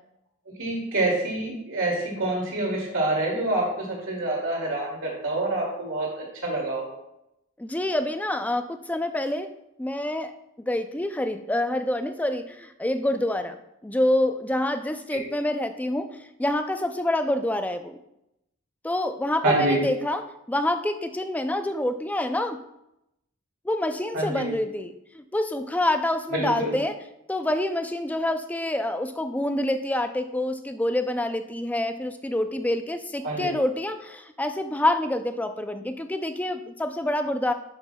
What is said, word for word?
कि कैसी ऐसी कौन-सी आविष्कार है जो आपको सबसे ज़्यादा हैरान करता हो और आपको बहुत अच्छा लगा हो? जी, अभी ना अ, कुछ समय पहले मैं गई थी हरि अ, हरिद्वार नहीं सॉरी एक गुरुद्वारा, जो जहाँ जिस जी। स्टेट में मैं रहती हूँ, यहाँ का सबसे बड़ा गुरुद्वारा है वो। तो वहाँ पे हाँ मैंने जी। देखा, वहाँ के किचन में ना जो रोटियाँ हैं ना, वो मशीन हाँ से बन रही जी। थी। वो सूखा आटा उसमें डालते बिल्कुल। हैं, तो वही मशीन जो है उसके अ, उसको गूँध लेती है आटे को, उसके गोले बना लेती है, फिर उसकी रोटी बेल के सेक हाँ के जी। रोटियाँ ऐसे बाहर निकलती है प्रॉपर बन के। क्योंकि देखिए सबसे बड़ा गुरुद्वारा